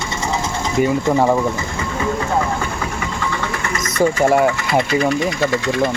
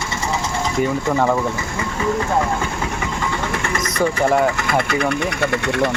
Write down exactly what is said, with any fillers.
దేవునితో నడవగలం. సో చాలా హ్యాపీగా ఉంది, ఇంకా దగ్గరలో